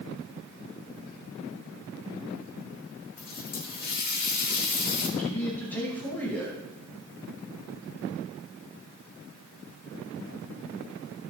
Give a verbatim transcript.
What do you need to take for you?